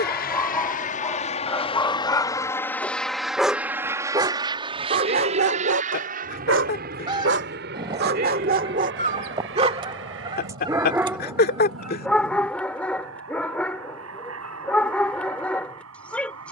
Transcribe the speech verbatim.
(no speech)